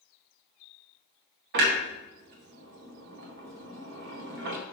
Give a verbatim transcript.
(no speech)